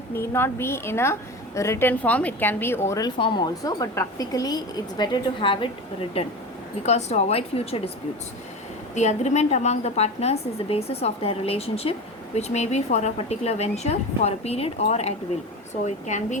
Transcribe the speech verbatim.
need not be in a written form, it can be oral form also, but practically it's better to have it written because to avoid future disputes. The agreement among the partners is the basis of their relationship, which may be for a particular venture, for a period, or at will. So it can be